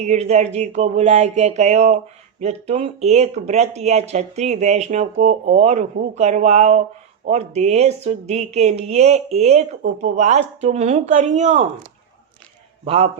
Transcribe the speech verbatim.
गिरधर जी को बुलाए के कहो, जो तुम एक व्रत या क्षत्रिय वैष्णव को और हु करवाओ और देह शुद्धि के लिए एक उपवास तुम हु करियो। भाव